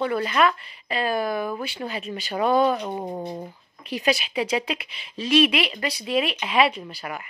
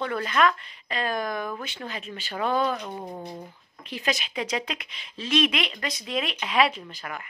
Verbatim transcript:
تقولوا لها آه وشنو هذا المشروع وكيفاش احتاجتك ليدي باش ديري هذا المشروع.